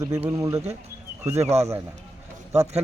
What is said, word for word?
বিপুল মণ্ডলকে খুঁজে পাওয়া যায় না। তৎক্ষণাৎ